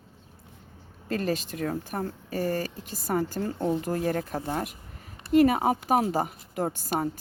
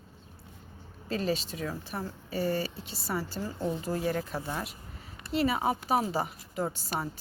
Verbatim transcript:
birleştiriyorum. Tam iki santimin olduğu yere kadar. Yine alttan da dört santim